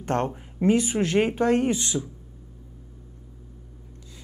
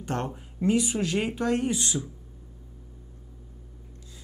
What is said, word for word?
tal, me sujeito a isso.